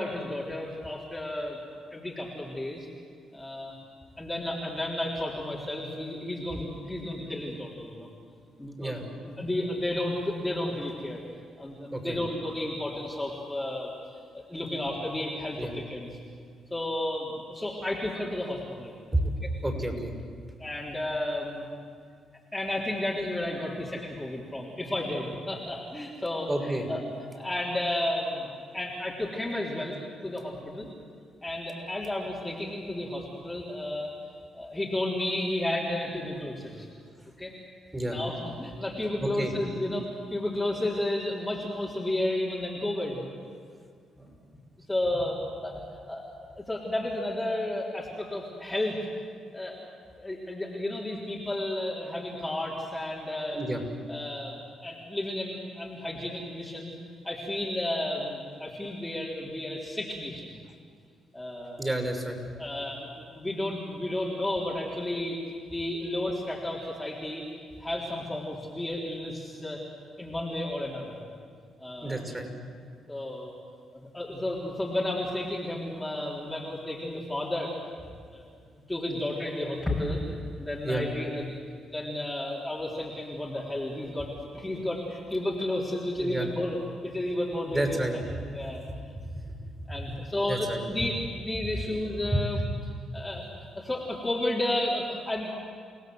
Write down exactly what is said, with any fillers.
his daughter after every couple of days, uh, and then and then I thought to myself, he, he's going to he's going to kill his daughter. You know? Yeah. They, they don't they don't really care. Uh, okay. They don't know the importance of uh, looking after the health yeah. of the kids. So so I took her to the hospital. Okay. Okay. okay. And. Uh, And I think that is where I got the second COVID from, if I did. so, okay. uh, and uh, and I took him as well to the hospital. And as I was taking him to the hospital, uh, he told me he had uh, tuberculosis. Okay. Yeah. Now, the tuberculosis, okay. you know, tuberculosis is much more severe even than COVID. So, uh, so that is another aspect of health. Uh, You know, these people uh, having carts and, uh, yeah. uh, and living in unhygienic conditions. I feel uh, I feel we are we are a sick nation. Uh, yeah, that's right. Uh, we don't we don't know, but actually the lower strata of society have some form of severe illness uh, in one way or another. Uh, that's right. So, uh, so so when I was taking him, uh, when I was taking the father to his daughter in the hospital, then yeah. I then uh, I was thinking, what the hell? He's got he's got tuberculosis, which is yeah. even more which is even more. That's right. Yeah. And so That's right. these these issues. Uh, uh, so uh, COVID uh, and.